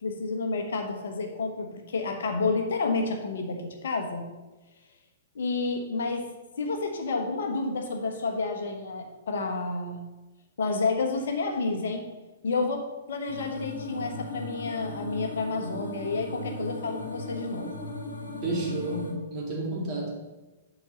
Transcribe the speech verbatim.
preciso ir no mercado fazer compra porque acabou literalmente a comida aqui de casa. E, mas se você tiver alguma dúvida sobre a sua viagem, né, para Las Vegas, você me avisa, hein? E eu vou planejar direitinho essa para minha, a minha para Amazônia. E aí qualquer coisa eu falo com você de novo. Fechou. Mantendo contato.